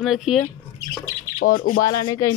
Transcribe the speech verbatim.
रखिए और उबाल आने का